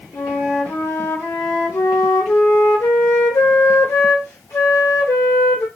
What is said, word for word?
(no speech)